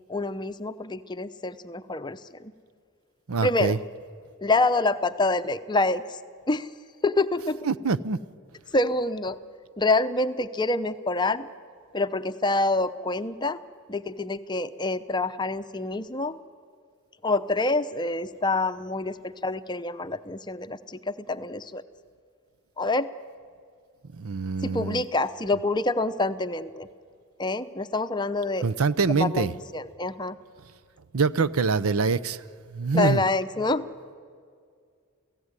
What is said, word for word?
uno mismo porque quiere ser su mejor versión. Okay. Primero, le ha dado la patada la ex. Segundo, realmente quiere mejorar, pero porque se ha dado cuenta de que tiene que eh, trabajar en sí mismo. O tres, eh, está muy despechado y quiere llamar la atención de las chicas y también de su ex. A ver, mm. si publica, si lo publica constantemente, ¿eh? No estamos hablando de... Constantemente. De Ajá. Yo creo que la de la ex. La de la ex, ¿no?